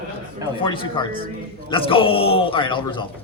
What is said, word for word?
forty-two cards. Let's go! Alright, I'll resolve.